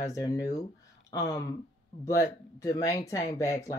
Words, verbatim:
as they're new. Um, but to maintain back, like